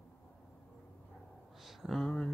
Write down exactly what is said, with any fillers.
So